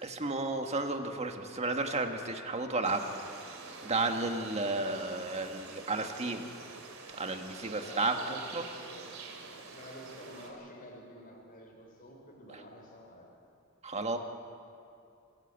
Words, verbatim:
اسمه سانز اوف ذا فورست، بس ما نزلش على البلاي ستيشن، هموت والعبه. ده على ال على ستيم على البي سي بس لعبته. خلاص